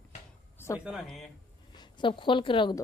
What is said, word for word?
सब सब खोल के रख दो।